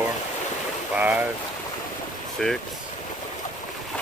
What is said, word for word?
five, six,